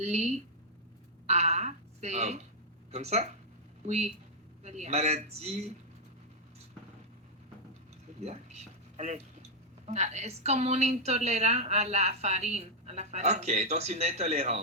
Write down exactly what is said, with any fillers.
Li, A, c'est... Ah, comme ça? Oui. Maladie cœliaque. C'est comme une intolérance à la farine. À la farine. Ok, donc c'est une intolérance.